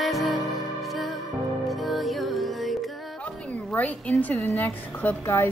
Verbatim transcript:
Hopping right into the next clip, guys.